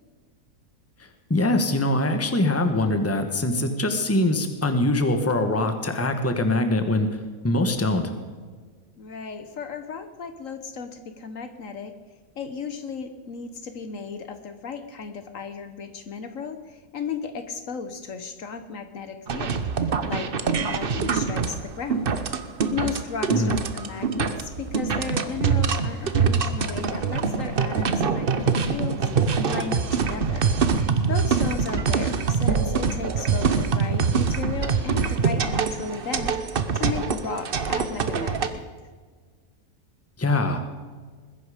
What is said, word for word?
Yes, you know, I actually have wondered that since it just seems unusual for a rock to act like a magnet when most don't. Right. For a rock like lodestone to become magnetic, it usually needs to be made of the right kind of iron rich mineral and then get exposed to a strong magnetic field, like lightning strikes the ground. Most rocks don't become magnets because their minerals aren't arranged in a way that lets their atoms and magnetic fields line up together. Lodestones are rare since it takes both the right material and the right natural event to make a rock act like a magnet. Yeah.